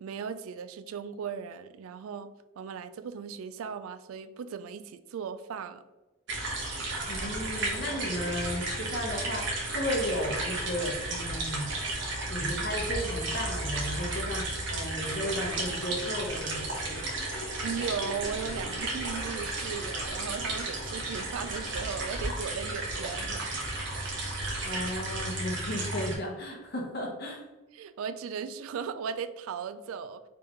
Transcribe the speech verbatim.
没有几个是中国人，然后我们来自不同学校嘛，所以不怎么一起做饭。嗯，那你们吃饭的话，会不会有就是嗯，你们拍一些什么项目，然后就让呃每个人都能接受的？有，我有两个弟弟是，然后他们每次煮饭的时候，我得躲得远远的。哦，你是这样，我只能说我得逃走。